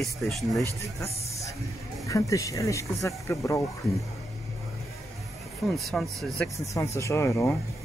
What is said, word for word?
PlayStation-Licht. Das könnte ich ehrlich gesagt gebrauchen. fünfundzwanzig, sechsundzwanzig Euro.